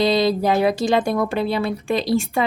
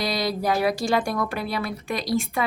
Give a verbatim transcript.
Eh, ya yo aquí la tengo previamente instalada.